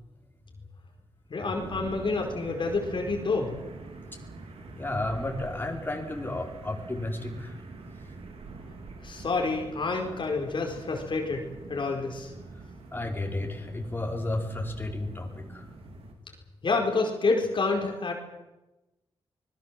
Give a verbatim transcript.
Yeah, I'm, I'm again asking you, does it really though? Yeah, but I'm trying to be op- optimistic. Sorry, I'm kind of just frustrated at all this. I get it. It was a frustrating topic. Yeah, because kids can't act